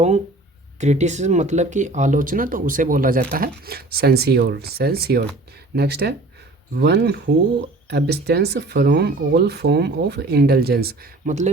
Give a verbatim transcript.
Criticism मतलब कि आलोचना, तो उसे बोला जाता है सेंसियोर, सेंसियोर। नेक्स्ट है one who abstains from all form of indulgence, मतलब